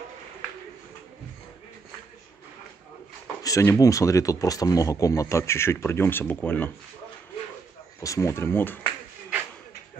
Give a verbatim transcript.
Все, не будем смотреть, тут просто много комнат. Так, чуть-чуть пройдемся буквально. Посмотрим. Вот